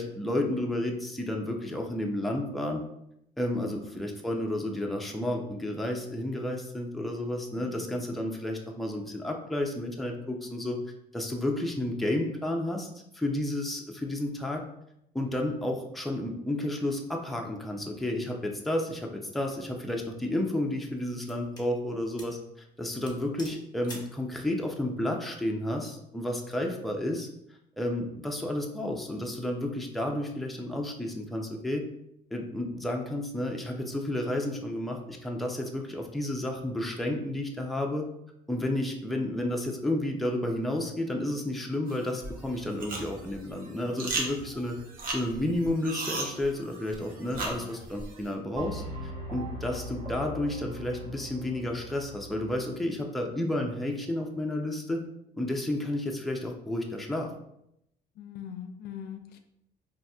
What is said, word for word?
Leuten drüber redest, die dann wirklich auch in dem Land waren, ähm, also vielleicht Freunde oder so, die da schon mal gereist hingereist sind oder so was, ne? Das Ganze dann vielleicht noch mal so 'n bisschen abgleichst, im Internet guckst und so, dass du wirklich 'nen Gameplan hast für dieses für diesen Tag und dann auch schon im Umkehrschluss abhaken kannst: „Okay, ich habe jetzt das, ich habe jetzt das, ich habe vielleicht noch die Impfung, die ich für dieses Land brauche“ oder so was. Dass du dann wirklich, ähm, konkret auf 'nem Blatt stehen hast und was greifbar ist, ähm, was du alles brauchst und dass du dann wirklich dadurch vielleicht dann ausschließen kannst, okay, äh, und sagen kannst, ne: „Ich habe jetzt so viele Reisen schon gemacht, ich kann das jetzt wirklich auf diese Sachen beschränken, die ich da habe. Und wenn ich wenn wenn das jetzt irgendwie darüber hinausgeht, dann ist es nicht schlimm, weil das bekomme ich dann irgendwie auch in dem Land“, ne? Also, dass du wirklich so 'ne so 'ne Minimumliste erstellst oder vielleicht auch, ne, alles, was du dann final brauchst und dass du dadurch dann vielleicht 'n bisschen weniger Stress hast, weil du weißt: „Okay, ich habe da überall 'n Häkchen auf meiner Liste und deswegen kann ich jetzt vielleicht auch beruhigter schlafen.“ Mhm, mhm.